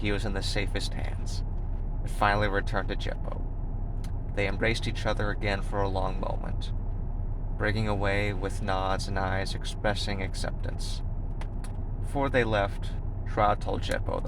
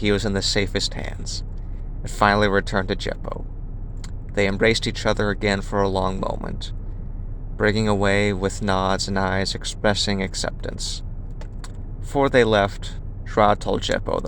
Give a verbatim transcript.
he was in the safest hands. It finally returned to Jeppo. They embraced each other again for a long moment, breaking away with nods and eyes expressing acceptance. Before they left, Shroud told Jeppo